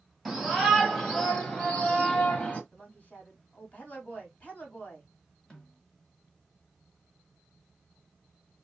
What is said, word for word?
The monkey shouted, "Oh, peddler boy, peddler boy!"